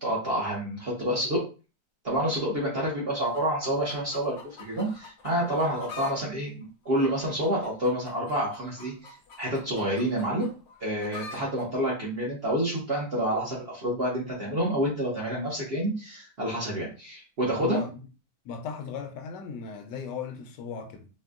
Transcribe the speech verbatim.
تقطع هنحط بقى الصدوق. طبعا الصدوق بيبقى انت عارف بيبقى عباره عن صوابع شبه صوابع الكفته كده. آه طبعا هتقطعها مثلا ايه، كل مثلا صوابع هتقطعه مثلا اربع او خمس ايه حتت صغيرين يا معلم. آه لحد ما تطلع الكميه اللي انت عاوزها. شوف بقى انت لو على حسب الافراد بقى اللي انت هتعملهم، او انت لو تعملها بنفسك يعني، على حسب يعني. وتاخدها. هو بقطعها صغيرة فعلا زي عقلة الصباع كده.